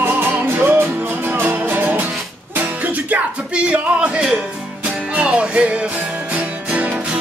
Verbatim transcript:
no, no, no. Cause you got to be all his, all his.